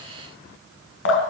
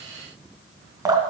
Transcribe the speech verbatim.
(no speech)